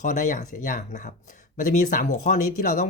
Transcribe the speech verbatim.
ข้อได้อย่างเสียอย่างนะครับมันจะมีสามหัวข้อนี้ที่เราต้อง